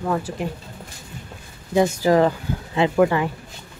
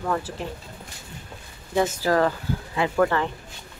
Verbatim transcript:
पहुंच चुके हैं, जस्ट एयरपोर्ट आए।